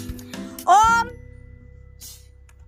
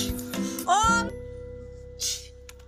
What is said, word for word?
โอม